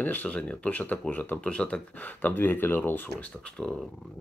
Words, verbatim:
Конечно же нет, точно такой же, там точно так, там двигатель Rolls-Royce, так что